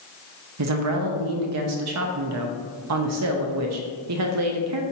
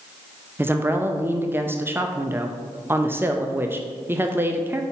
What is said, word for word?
His umbrella leaned against a shop window, on the sill of which he had laid a carefully